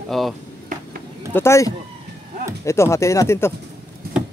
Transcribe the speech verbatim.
Oo. Ito tay. Ito, hatiin natin to.